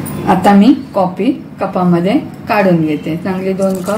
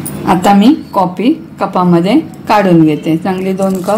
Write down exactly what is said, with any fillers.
आता मी कॉफी कपामध्ये काढून घेते. चांगली दोन कप